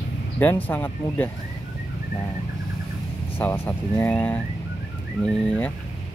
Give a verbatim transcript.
dan sangat mudah. Nah, salah satunya ini ya,